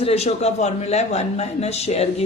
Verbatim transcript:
ratio का formula है one minus share